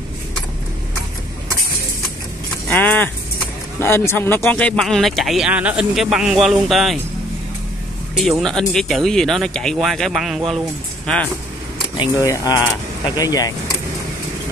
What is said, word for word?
À nó in xong nó có cái băng nó chạy, à nó in cái băng qua luôn tơi. Ví dụ nó in cái chữ gì đó nó chạy qua cái băng qua luôn ha. Này người à ta cái vậy.